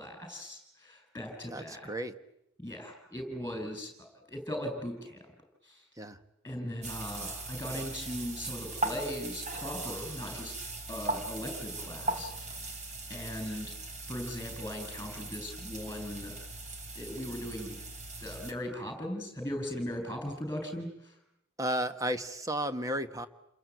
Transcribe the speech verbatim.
class back to That's back. great. Yeah, it was, uh, it felt like boot camp. Yeah. And then uh, I got into some of the plays proper, not just uh, elective class. And for example, I encountered this one, it, we were doing uh, Mary Poppins. Have you ever seen a Mary Poppins production? Uh, I saw Mary Poppins.